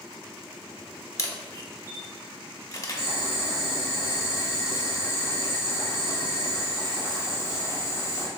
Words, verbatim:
(no speech)